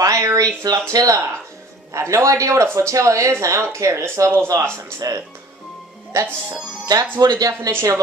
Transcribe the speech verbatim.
Fiery Flotilla. I have no idea what a flotilla is, and I don't care. This level is awesome, so that's that's what a definition of a